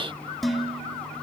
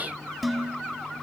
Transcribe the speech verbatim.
(no speech)